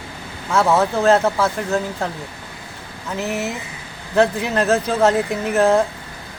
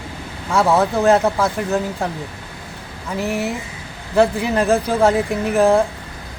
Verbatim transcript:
माझ्या भावाचं वय आता पासष्ट रनिंग चालू आहे आणि जर तुझे नगरसेवक आले त्यांनी